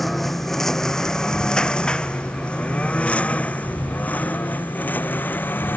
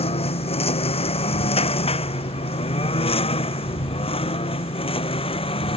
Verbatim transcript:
(no speech)